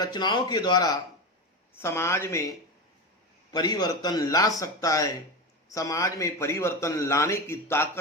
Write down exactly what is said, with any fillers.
रचनाओं के द्वारा समाज में परिवर्तन ला सकता है, समाज में परिवर्तन लाने की ताकत